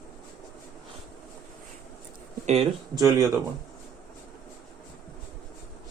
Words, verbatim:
এর জলীয় দ্রবণ।